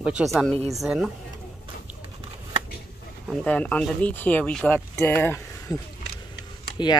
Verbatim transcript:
which is amazing. And then underneath here we got the yeah